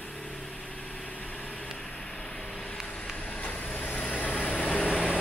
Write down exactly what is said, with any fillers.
(no speech)